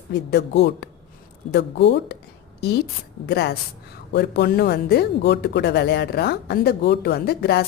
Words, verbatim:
with the goat. The goat eats grass. ஒரு பொண்ணு வந்து கோட்டு கூட விளையாடுறா. அந்த கோட் வந்து கிராஸ்